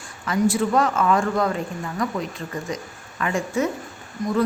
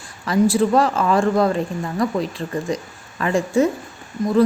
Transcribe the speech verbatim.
அஞ்சு ரூபா ஆறு ரூபா வரைக்கும் தாங்க போயிட்டுருக்குது. அடுத்து முருங்கை